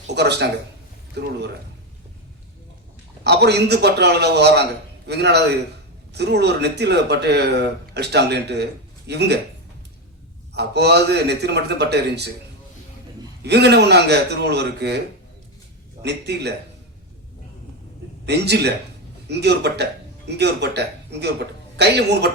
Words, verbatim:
உட்கார வச்சிட்டாங்க திருவள்ளுவரை. அப்புறம் இந்து பற்றாளர்கள் வராங்க. இவங்க என்னடா திருவள்ளுவர் நெத்தியில் பட்டை அடிச்சிட்டாங்களேன்ட்டு இவங்க. அப்போது நெத்தியில் மட்டும்தான் பட்டை இருந்துச்சு. இவங்க என்ன பண்ணாங்க, திருவள்ளுவருக்கு நெத்தியில் நெஞ்சில் இங்கே ஒரு பட்டை, இங்கே ஒரு பட்டை, இங்கே ஒரு பட்டை, கையில் மூணு பட்டை.